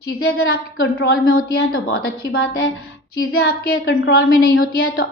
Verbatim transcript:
चीज़ें अगर आपके कंट्रोल में होती हैं तो बहुत अच्छी बात है, चीज़ें आपके कंट्रोल में नहीं होती हैं तो